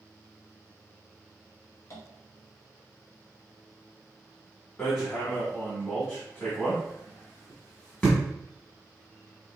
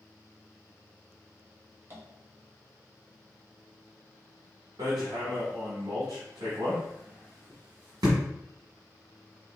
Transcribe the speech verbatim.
Edge hammer on mulch, take one.